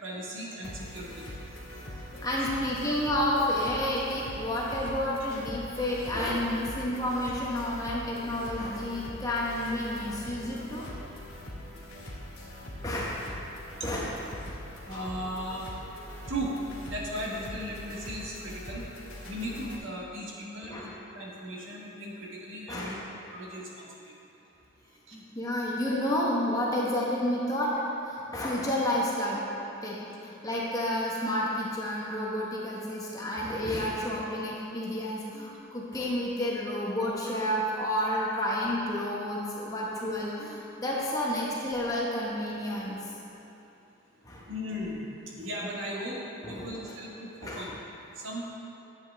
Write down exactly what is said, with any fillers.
privacy and security. And speaking of A I, what about deepfake and misinformation? Online technology can be misused too. Uh, true. That's why digital literacy is critical. We need to uh, teach people information, think critically, and use responsibly. Yeah, you know what exactly we thought? Future lifestyle tech like uh, smart kitchen, robotic assist, and A R shopping experience, cooking with a robot chef, or trying clothes virtual. That's the next level convenience. Hmm. Yeah, but I hope people still fun. Some